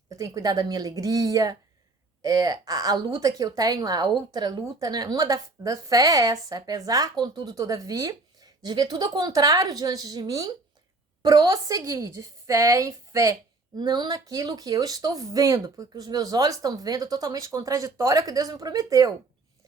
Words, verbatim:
eu tenho que cuidar da minha alegria, é, a, a luta que eu tenho, a outra luta, né? Uma da, da fé é essa, apesar, contudo, todavia, de ver tudo ao contrário diante de mim, prosseguir de fé em fé, não naquilo que eu estou vendo, porque os meus olhos estão vendo totalmente contraditório ao que Deus me prometeu.